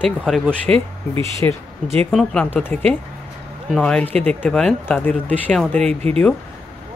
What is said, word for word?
ঘরে বসে বিশ্বের যে কোনো প্রান্ত থেকে নড়াইলকে দেখতে পারেন। তাদের উদ্দেশ্যে আমাদের এই ভিডিও।